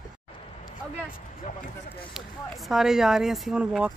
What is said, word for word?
ਸਾਰੇ ਜਾ ਰਹੇ ਅਸੀਂ ਹੁਣ ਵਾਕ